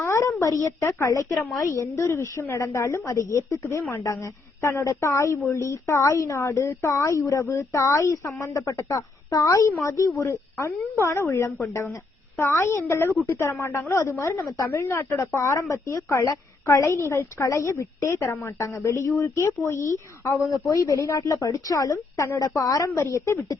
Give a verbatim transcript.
பாரம்பரியத்தை கலைக்கிற மாதிரி எந்த ஒரு விஷயம் நடந்தாலும் அதை ஏத்துக்கவே மாட்டாங்க. தன்னோட தாய்மொழி, தாய் நாடு, தாய் உறவு, தாய் சம்பந்தப்பட்ட தா தாய் மாதிரி ஒரு அன்பான உள்ளம் கொண்டவங்க. தாய் எந்த அளவுக்கு விட்டு தர மாட்டாங்களோ அது மாதிரி நம்ம தமிழ்நாட்டோட பாரம்பரிய கலை கலை நிகழ்ச்சி கலைய விட்டே தர மாட்டாங்க. வெளியூருக்கே போய் அவங்க போய் வெளிநாட்டுல படிச்சாலும் தன்னோட பாரம்பரியத்தை விட்டு